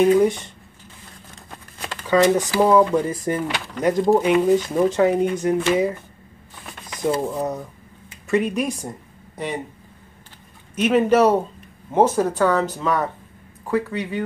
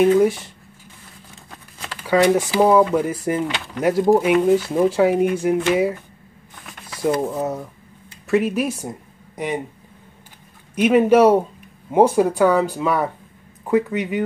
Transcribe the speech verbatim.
English. Kind of small, but it's in legible English. No Chinese in there. So, uh, pretty decent. And even though most of the times my quick reviews